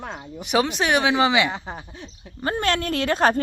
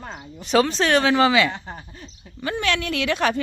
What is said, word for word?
มาอยู่สมซื่อมันบ่แม่มันแม่นอีหลีเด้อค่ะ